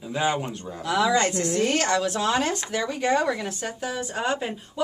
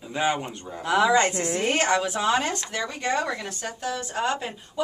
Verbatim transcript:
And that one's wrapped. All right, okay. So see, I was honest. There we go. We're going to set those up. And what